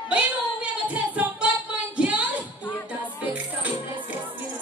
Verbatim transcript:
But you know, we're going to tell some